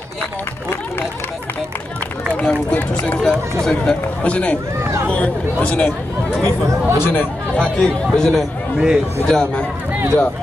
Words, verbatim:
Bien en route, là, très bien, très bien. Tout va bien, vous faites tout ça que ça, tout ça que ça. Imaginez. Imaginez. Imaginez. Aki. Imaginez. Mais, déjà, man. Déjà.